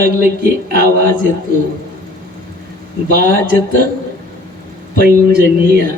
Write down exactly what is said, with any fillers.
लागलं की आवाज येतो, बाजत पैंजनिया.